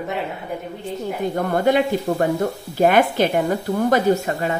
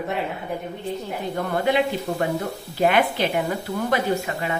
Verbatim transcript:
ಬರೋಣ. ಹಾಗಾದ್ರೆ ವಿಡಿಯೋ ಈಗ ಮೊದಲ ಟಿಪ್ಪು ಬಂದು ಗ್ಯಾಸ್ಕೆಟ್ ಅನ್ನು ತುಂಬಾ ದಿವಸಗಳ